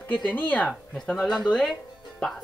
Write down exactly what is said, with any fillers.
¿Qué tenía? Me están hablando de paz.